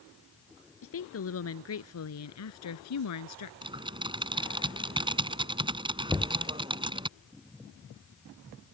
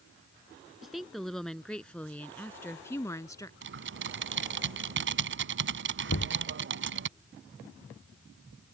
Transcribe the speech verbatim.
He thanked the little men gratefully, and after a few more instructions,